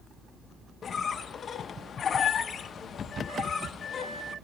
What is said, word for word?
(no speech)